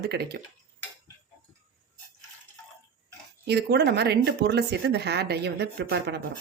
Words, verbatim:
வந்து கிடைக்கும். இது கூட நம்ம ரெண்டு பொருளை சேர்த்து இந்த ஹேர் டையை வந்து ப்ரிப்பேர் பண்ண போகிறோம்.